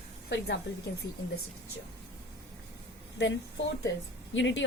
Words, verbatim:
For example, we can see in this picture. Then fourth is unity